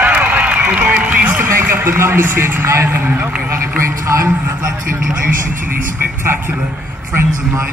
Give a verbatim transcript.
We're very pleased to make up the numbers here tonight, and we've had a great time, and I'd like to introduce you to these spectacular friends of mine.